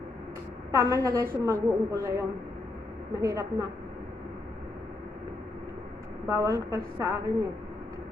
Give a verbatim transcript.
Tama na guys yung mag-uong kulay yung mahirap na. Bawal kasi sa akin eh.